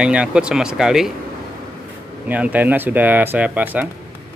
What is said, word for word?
yang nyangkut sama sekali. Ini antena sudah saya pasang.